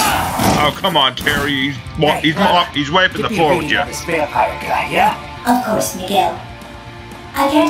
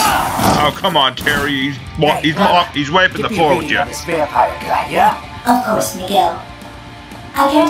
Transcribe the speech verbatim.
Oh, come on, Terry. He's hey, he's brother, he's wiping the floor with you. This vampire guy, yeah? Of course, Miguel. I guarantee